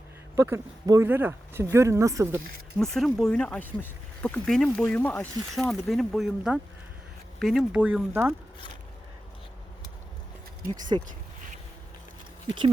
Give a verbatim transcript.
Bakın boylara. Şimdi görün nasıldır. Mısırın boyunu aşmış. Bakın benim boyumu aşmış. Şu anda benim boyumdan benim boyumdan yüksek. iki